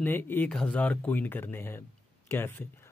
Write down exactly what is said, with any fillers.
ने एक हजार कोइन करने हैं। कैसे?